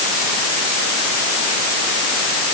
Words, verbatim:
(no speech)